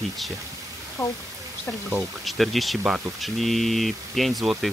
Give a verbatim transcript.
picie? Coke czterdzieści. Coke czterdzieści batów, czyli pięć złotych